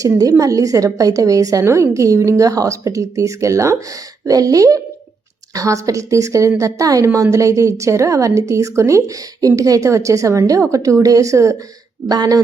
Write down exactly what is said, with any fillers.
వచ్చింది. మళ్ళీ సిరప్ అయితే వేశాను. ఇంక ఈవినింగ్ హాస్పిటల్కి తీసుకెళ్ళాం. వెళ్ళి హాస్పిటల్కి తీసుకెళ్ళిన తర్వాత ఆయన మందులు అయితే ఇచ్చారు. అవన్నీ తీసుకుని ఇంటికి అయితే వచ్చేసామండి. ఒక టూ డేస్ బాగానే